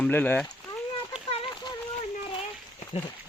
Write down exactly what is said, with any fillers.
थांबलेलं आहे.